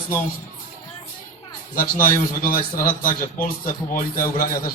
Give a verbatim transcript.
zaczynają już wyglądać strażacy także w Polsce, powoli te ubrania też